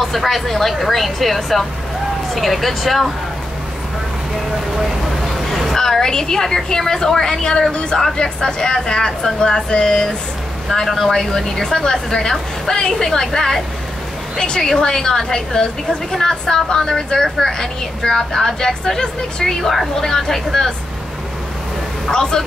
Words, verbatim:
Surprisingly like the rain too, so just to get a good show. Alrighty, if you have your cameras or any other loose objects such as hats, sunglasses, now I don't know why you would need your sunglasses right now, but anything like that, make sure you hang on tight to those because we cannot stop on the reserve for any dropped objects, so just make sure you are holding on tight to those. Also,